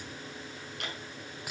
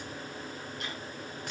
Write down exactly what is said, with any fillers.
(no speech)